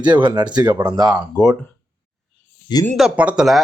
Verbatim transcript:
விஜய் அவர்கள் நடிச்சிருக்க படம் தான் கோட். இந்த படத்தில்